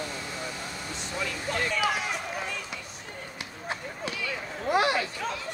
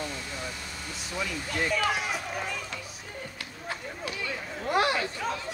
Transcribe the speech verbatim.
Oh my god. I'm sweating dick. What?